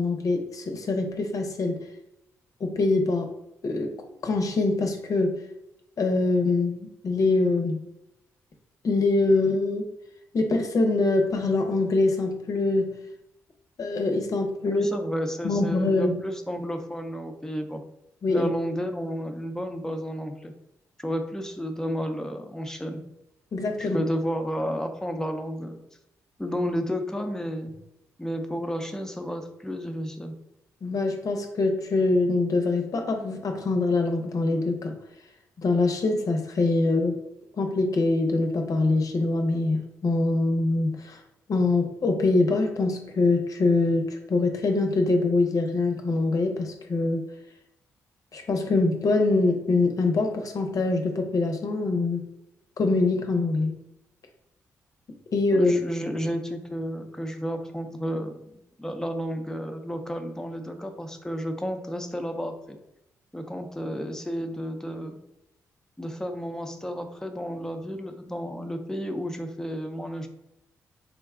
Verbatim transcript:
L'anglais serait plus facile aux Pays-Bas euh, qu'en Chine parce que euh, les, euh, les, euh, les personnes euh, parlant anglais sont plus, euh, ils sont Oui, plus c'est vrai, c'est, c'est- il y a nombreux. plus d'anglophones aux Pays-Bas. Oui, Néerlandais ont une bonne base en anglais. J'aurais plus de mal euh, en Chine. Je vais exactement. devoir euh, apprendre la langue dans les deux cas, mais, mais pour la Chine, ça va être plus difficile. Bah, je pense que tu ne devrais pas app- apprendre la langue dans les deux cas. Dans la Chine, ça serait euh, compliqué de ne pas parler chinois, mais en, en- aux Pays-Bas, je pense que tu, tu pourrais très bien te débrouiller rien qu'en anglais parce que je pense qu'une bonne, une- un bon pourcentage de population euh, communique en anglais. Et Je- euh, je- J'ai dit que, que je vais apprendre euh, la, la langue euh, locale dans les deux cas parce que je compte rester là-bas après. Je compte euh, essayer de, de, de faire mon master après dans la ville, dans le pays où je fais mon ingénierie.